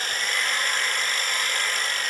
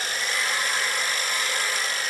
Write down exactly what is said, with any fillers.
(no speech)